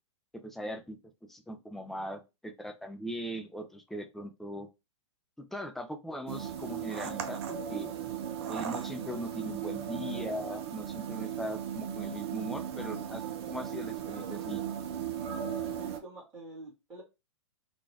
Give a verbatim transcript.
que pues hay artistas pues, que son como más, te tratan bien, otros que de pronto, pues, claro, tampoco podemos como generalizar porque eh, no siempre uno tiene un buen día, no siempre uno está como con el mismo humor, pero ah, ¿cómo ha sido la experiencia así? Toma, el, el-